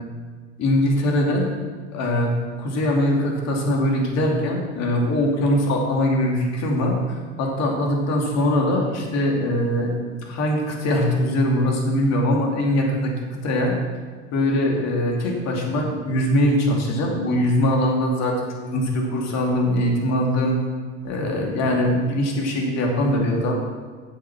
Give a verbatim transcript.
İngiltere'de e, Kuzey Amerika kıtasına böyle giderken e, o okyanusu atlama gibi bir fikrim var. Hatta atladıktan sonra da işte e, hangi kıtaya atmak üzere burasını bilmiyorum ama en yakındaki kıtaya böyle e, tek başıma yüzmeye çalışacağım. O yüzme alanında zaten çok uzun süre kurs aldım, eğitim aldım. E, Yani bilinçli bir şekilde yapan da bir adam.